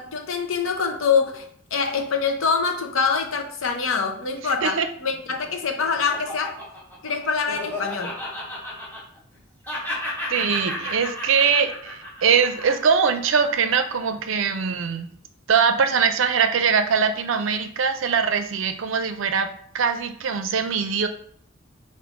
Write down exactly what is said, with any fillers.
Yo te entiendo con tu eh, español todo machucado y tartaneado. No importa. Me encanta que sepas hablar que sea tres palabras en español. Sí, es que es, es como un choque, ¿no? Como que mm, toda persona extranjera que llega acá a Latinoamérica se la recibe como si fuera casi que un semidios